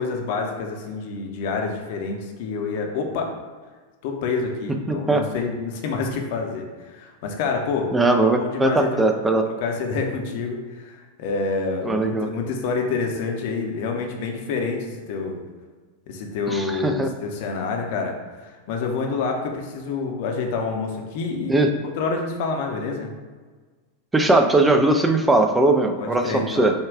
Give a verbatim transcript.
coisas básicas, assim, de, de áreas diferentes que eu ia... Opa, tô preso aqui, não, não sei, não sei mais o que fazer. Mas, cara, pô, Não, vai, bom vai demais dar certo, vai dar trocar essa ideia contigo. É, vai muito, legal. muita história interessante aí, realmente bem diferente esse teu, esse teu, esse teu cenário, cara. Mas eu vou indo lá porque eu preciso ajeitar o almoço aqui e E, outra hora a gente fala mais, beleza? fechado, precisa de ajuda, você me fala. Falou, meu? Pode Abração crer, pra então. você.